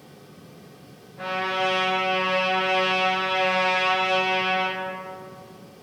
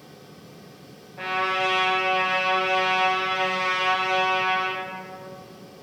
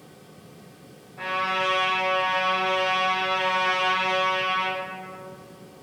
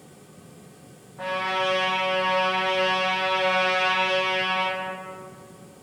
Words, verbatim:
(no speech)